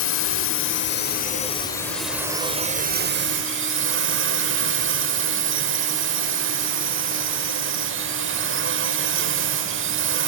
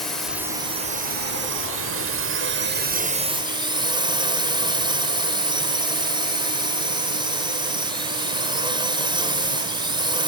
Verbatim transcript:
(no speech)